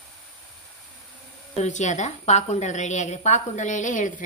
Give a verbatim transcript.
ರುಚಿಯಾದ ಪಾಕುಂಡಲ್ ರೆಡಿ ಆಗಿದೆ. ಪಾಕುಂಡಲ್ ಹೇಳಿ ಹೇಳಿದ್ರು